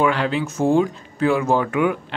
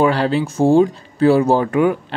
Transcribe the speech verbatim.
for having food, pure water